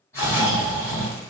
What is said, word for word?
(no speech)